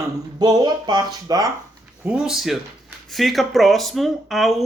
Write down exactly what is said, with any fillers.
boa parte da Rússia fica próximo ao